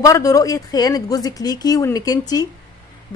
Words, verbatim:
برضو رؤية خيانة جوزك ليكي، وانك انتي